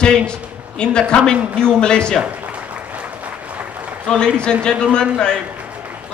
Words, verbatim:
change in the coming new Malaysia. So ladies and gentlemen, I